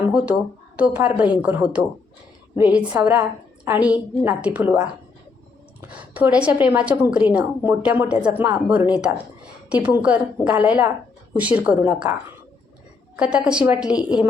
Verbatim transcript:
होतो तो फार भयंकर होतो. वेळीच सावरा आणि नाती फुलवा. थोड्याशा प्रेमाच्या फुंकरीनं मोठ्या मोठ्या जखमा भरून येतात. ती फुंकर घालायला उशीर करू नका. कथा कशी वाटली हे